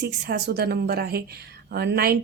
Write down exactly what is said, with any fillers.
Six हा सुद्धा number आहे. नाईन